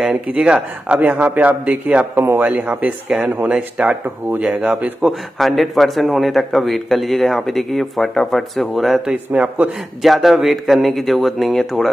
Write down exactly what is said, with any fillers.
Scan कीजिएगा। अब यहाँ पे आप देखिए आपका मोबाइल यहाँ पे स्कैन होना स्टार्ट हो जाएगा। आप इसको हंड्रेड परसेंट होने तक का वेट कर लीजिएगा। यहाँ पे देखिए फटाफट से हो रहा है, तो इसमें आपको ज्यादा वेट करने की जरूरत नहीं है, थोड़ा